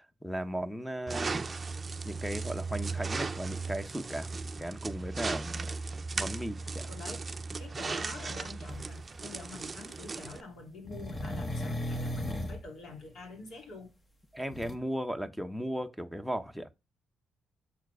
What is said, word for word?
là món uh, những cái gọi là hoành thánh này và những cái sủi cảo để ăn cùng với cả món mì. Em thì em mua gọi là kiểu mua kiểu cái vỏ chị ạ.